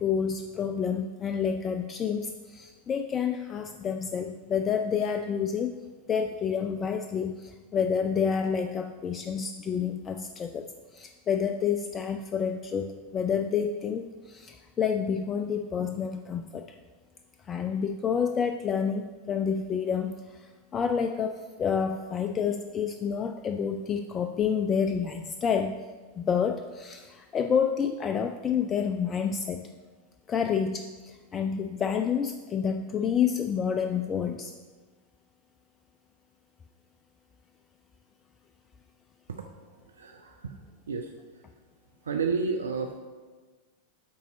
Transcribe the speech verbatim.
goals, problem, and like a dreams, they can ask themselves whether they are using their freedom wisely, whether they are like a patience during a struggles, whether they stand for a truth, whether they think like beyond the personal comfort. And because that learning from the freedom or like a uh, fighters is not about the copying their lifestyle, but about the adopting their mindset, courage, and the values in the today's modern worlds. Yes. Finally, uh,